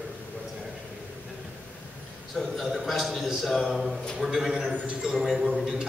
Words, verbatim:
what's actually. So uh, the question is, uh, we're doing it in a particular way where we do